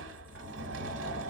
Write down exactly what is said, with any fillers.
(no speech)